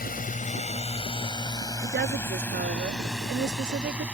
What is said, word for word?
It does exist, however, and is specific